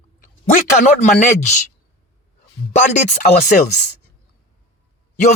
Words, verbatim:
We cannot manage bandits ourselves.